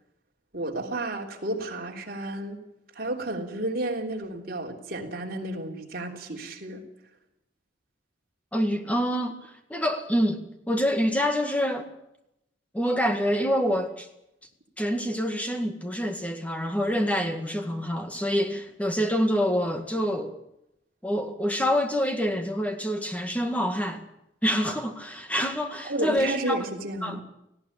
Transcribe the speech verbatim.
我的话，除了爬山，还有可能就是练那种比较简单的那种瑜伽体式。哦，瑜啊，那个，嗯，我觉得瑜伽就是，我感觉因为我整整体就是身体不是很协调，然后韧带也不是很好，所以有些动作我就我我稍微做一点点就会就全身冒汗，然后然后特我别是上。开始也是这样。